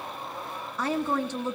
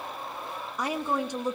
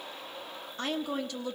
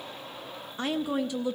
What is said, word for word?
I am going to look